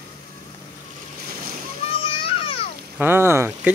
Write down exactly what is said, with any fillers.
Ha, cái